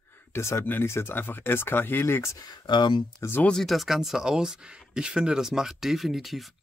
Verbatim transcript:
Deshalb nenne ich es jetzt einfach S K Helix. Ähm, so sieht das Ganze aus. Ich finde, das macht definitiv